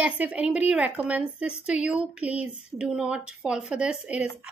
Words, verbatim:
Yes, if anybody recommends this to you, please do not fall for this. It is